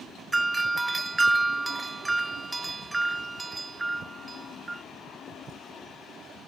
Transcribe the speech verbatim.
(no speech)